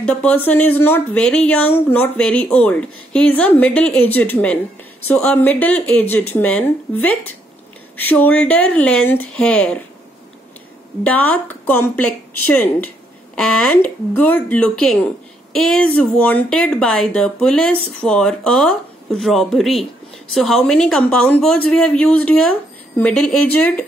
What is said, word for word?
The person is not very young, not very old. He is a middle-aged man. So a middle-aged man with shoulder-length hair, dark complexioned and good-looking, is wanted by the police for a robbery. So how many compound words we have used here? Middle-aged,